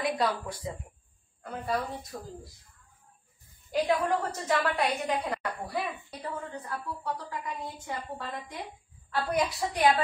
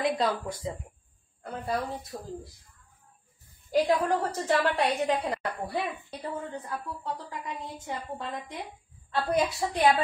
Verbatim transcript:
অনেক গাউন পরছে আপু, আমার গাউনের ছবি নিস। এটা হলো হচ্ছে জামাটা, এই যে দেখেন আপু, হ্যাঁ এটা হলো আপু কত টাকা নিয়েছে আপু বানাতে? আপু একসাথে